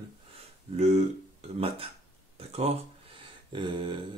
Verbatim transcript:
le matin. D'accord ? euh,